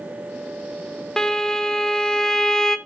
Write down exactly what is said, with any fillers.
(no speech)